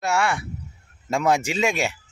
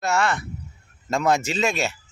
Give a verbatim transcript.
ನಮ್ಮ ಜಿಲ್ಲೆಗೆ